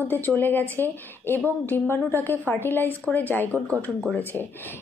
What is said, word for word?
মধ্যে চলে গেছে এবং ডিম্বাণুটাকে ফার্টিলাইজ করে জাইগোট গঠন করেছে।